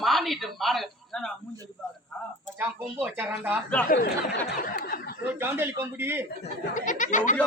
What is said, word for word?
மானிட்டு மானகட்ட என்ன மூஞ்சி அடிப்பாடா மச்சான் கொம்பு வச்சாராண்டா ஓ ஜாண்டலி கொம்புடி